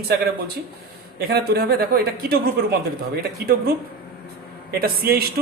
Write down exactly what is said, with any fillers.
আকারে বলছি, এখানে তৈরি হবে, দেখো এটা কিটো গ্রুপে রূপান্তরিত হবে, এটা কিটো গ্রুপ, এটা সিএইচ টু